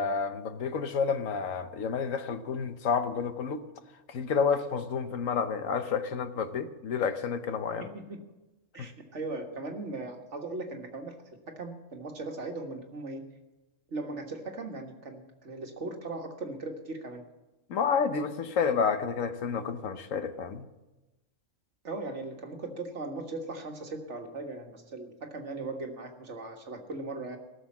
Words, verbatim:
مبابي كل شويه لما يامال يدخل جون صعب والجون ده كله، تلاقيه كده واقف مصدوم في الملعب. يعني عارف رياكشنات مبابي ليه رياكشنات كده معينه. ايوه كمان عايز اقول لك ان كمان الحكم في الماتش ده ساعدهم ان هم ايه، لو ما كانش الحكم يعني كان كان السكور طلع اكتر من كده بكتير كمان. ما عادي، بس مش فارق بقى، كده كده كسبنا وكده فمش فارق، فاهم. اه يعني اللي كان ممكن تطلع الماتش يطلع خمسة ستة ولا حاجة يعني، بس الحكم يعني وجب معاهم شبه شبه كل مرة يعني.